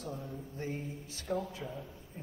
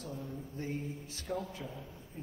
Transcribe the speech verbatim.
So the sculpture